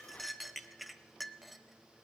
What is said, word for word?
(no speech)